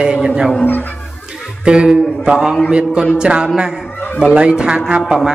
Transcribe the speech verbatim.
nhận nhau từ tòa ông miền con trào na bà lấy thang áp bà má